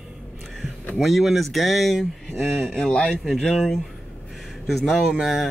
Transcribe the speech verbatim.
when you in this game and in life in general, just know, man,